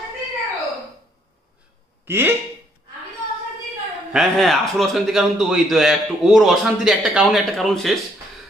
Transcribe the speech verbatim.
কি? হ্যাঁ হ্যাঁ, আসল অশান্তির কারণ তো ওই তো একটু ওর অশান্তির একটা কারণ একটা কারণ শেষ।